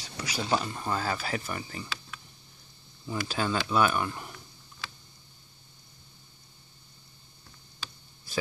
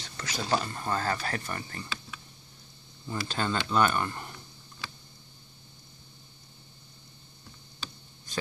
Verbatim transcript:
to push the button. Oh, I have a headphone thing. I want to turn that light on.